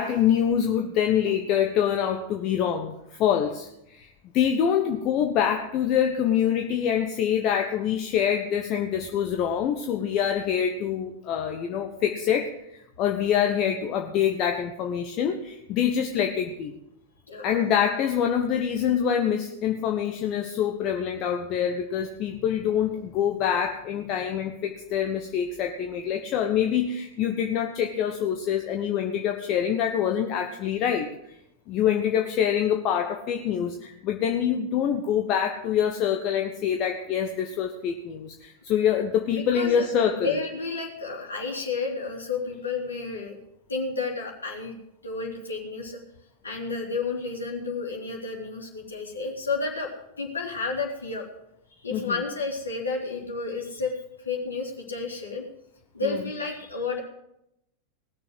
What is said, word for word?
news would then later turn out to be wrong, false. They don't go back to their community and say that we shared this and this was wrong, so we are here to, uh, you know, fix it, or we are here to update that information. They just let it be. And that is one of the reasons why misinformation is so prevalent out there, because people don't go back in time and fix their mistakes that they make. Like, sure, maybe you did not check your sources and you ended up sharing that wasn't actually right. You ended up sharing a part of fake news, but then you don't go back to your circle and say that yes, this was fake news. So your the people in your Because they circle. will be like, uh, I shared, uh, so people may think that uh, I told fake news, uh, and uh, they won't listen to any other news which I say. So that uh, people have that fear. If once I say that it was a fake news which I shared, they'll be like, what